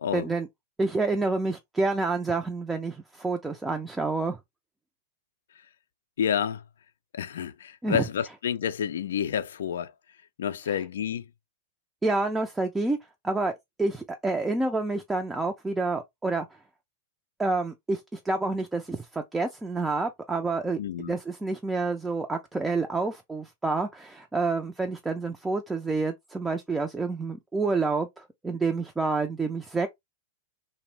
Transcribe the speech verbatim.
Denn Oh. denn ich erinnere mich gerne an Sachen, wenn ich Fotos anschaue. Ja. Was was bringt das denn in dir hervor? Nostalgie? Ja, Nostalgie, aber ich erinnere mich dann auch wieder oder, ähm, ich ich glaube auch nicht, dass ich's vergessen habe, aber, äh, Mhm. das ist nicht mehr so aktuell aufrufbar. Ähm, wenn ich dann so 'n Foto sehe, zum Beispiel aus irgend 'nem Urlaub, in dem ich war, in dem ich sech